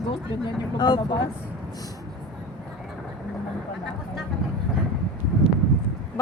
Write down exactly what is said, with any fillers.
Dos, ganyan yung lumalabas.